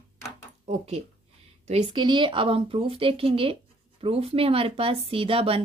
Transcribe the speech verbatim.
Okay, तो इसके लिए अब हम प्रूफ देखेंगे। प्रूफ में हमारे पास सीधा बन